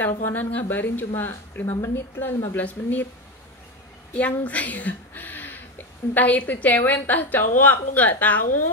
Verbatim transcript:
teleponan ngabarin cuma lima menit lah, lima belas menit. Yang saya entah itu cewek entah cowok, aku nggak tahu.